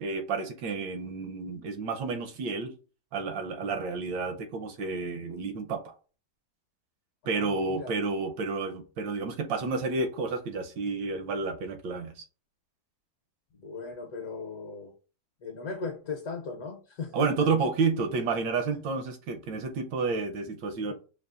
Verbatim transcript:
eh, parece que mm, es más o menos fiel a la, a la- a la realidad de cómo se elige un papa. Pero, Ya. pero, pero, pero digamos que pasa una serie de cosas que ya sí vale la pena que la veas. Bueno, pero eh, no me cuentes tanto, ¿no? Ah, bueno, entonces otro poquito, te imaginarás entonces que, que en ese tipo de, de situación.